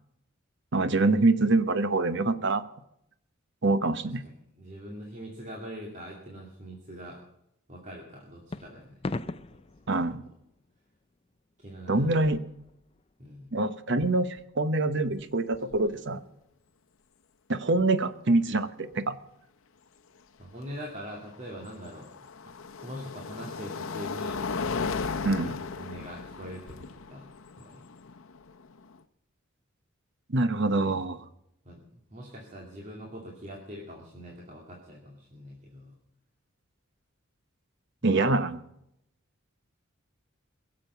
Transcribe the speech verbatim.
なんか自分の秘密全部バレる方でもよかったなと思うかもしれない。自分の秘密がバレるか、相手の秘密がわかるか、どっちかだよね。うん。どんぐらい、うんまあ、他人の本音が全部聞こえたところでさ、本音か秘密じゃなくて、てか。本音だから、例えばなんだろう、この人と話してる途中に、うん、本音が聞こえるときとか。なるほど。まあ、もしかしたら自分のこと嫌ってるかもしれないとか分かっちゃうかもしれないけど。嫌だな。